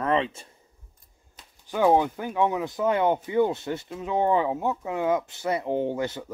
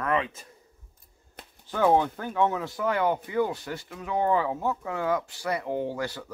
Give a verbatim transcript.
Right. So I think I'm going to say our fuel system's alright. I'm not going to upset all this at the